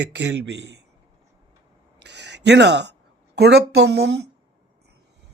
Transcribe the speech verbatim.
கேள்வி. ஏன்னா குழப்பமும்